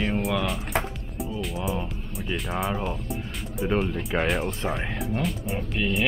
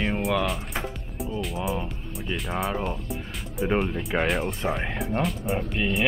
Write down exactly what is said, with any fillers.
Wow. Oh wow. Okay, đó rồi. Tôi đâu lấy cái áo sải, nó.